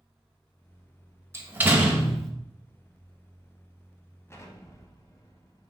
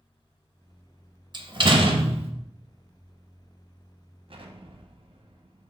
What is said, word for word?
(no speech)